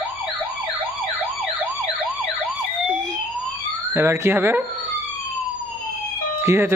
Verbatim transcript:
এবার কি হবে? কি হয়েছে?